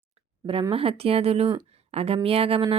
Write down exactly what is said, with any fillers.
బ్రహ్మహత్యాదులు, అగమ్యాగమన